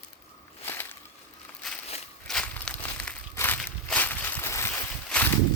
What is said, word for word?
(no speech)